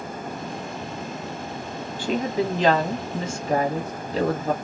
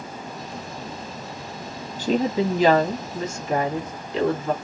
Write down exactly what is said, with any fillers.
She had been young, misguided, ill advised.